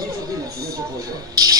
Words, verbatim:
手臂呢，直接就过去了。